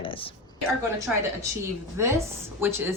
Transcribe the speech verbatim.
We are going to try to achieve this, which is